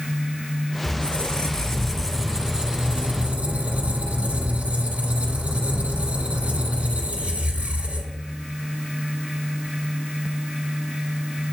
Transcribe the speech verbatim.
(no speech)